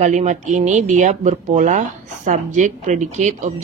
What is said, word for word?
Kalimat ini dia berpola subjek, predicate, objek.